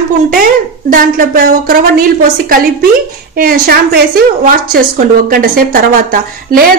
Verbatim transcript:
ఉంటే దాంట్లో ఒక రవ్వ నీళ్ళు పోసి కలిపి షాంపూ వేసి వాష్ చేసుకోండి ఒక గంట సేపు తర్వాత. లేదు